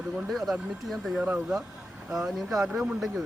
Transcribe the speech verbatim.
അതുകൊണ്ട് അത് അഡ്മിറ്റ് ചെയ്യാൻ തയ്യാറാവുക. നിങ്ങൾക്ക് ആഗ്രഹമുണ്ടെങ്കിൽ